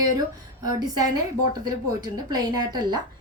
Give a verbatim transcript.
ഒരു ഡിസൈന് ബോട്ടത്തിൽ പോയിട്ടുണ്ട്, പ്ലെയിൻ ആയിട്ടല്ല.